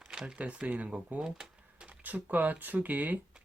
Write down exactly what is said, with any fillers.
할 때 쓰이는 거고, 축과 축이